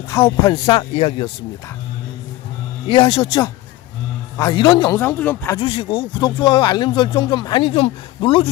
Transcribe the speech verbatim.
카오판사 이야기였습니다. 이해하셨죠? 아, 이런 영상도 좀 봐주시고 구독, 좋아요, 알림 설정 좀 많이 좀 눌러주시고